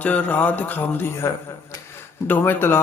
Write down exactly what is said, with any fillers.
ਚ ਰਾਹ ਦਿਖਾਉਂਦੀ ਹੈ। ਦੋਵੇਂ ਤਲਾਕ